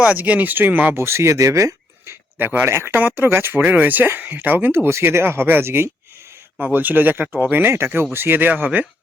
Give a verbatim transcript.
আজকে নিশ্চয়ই মা বসিয়ে দেবে। দেখো আর একটা মাত্র গাছ পড়ে রয়েছে, এটাও কিন্তু বসিয়ে দেওয়া হবে আজকেই। মা বলছিল যে একটা টব এনে এটাকেও বসিয়ে দেওয়া হবে।